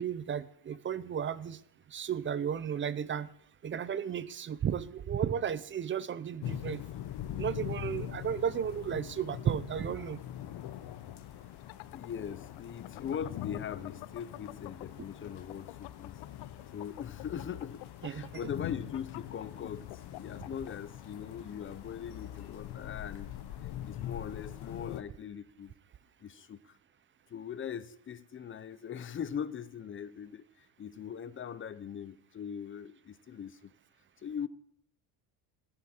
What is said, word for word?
believe that the foreign people have this soup that we all know. Like they can they can actually make soup because what, what I see is just something different. Not even I don't it doesn't even look like soup at all that we all know. Yes, it's what they have. It still fits a definition of what soup is. So whatever you choose to concoct, as long as you know you are boiling it in water and it's more or less more likely liquid, is soup. So whether it's tasting nice or it's not tasting nice, it, it will enter under the name. So you, it's still a soup. So you